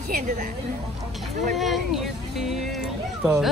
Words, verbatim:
You can't do that.